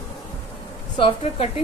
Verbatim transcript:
So after cutting